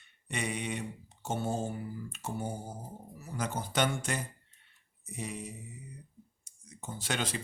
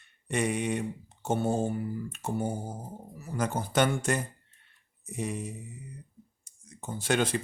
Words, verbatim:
eh, como, como una constante, eh, con ceros y